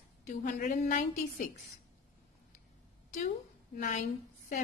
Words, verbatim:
two hundred ninety-six, two nine seven.